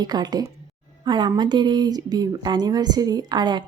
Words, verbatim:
কাটে। আর আমাদের এই অ্যানিভার্সারি আর এক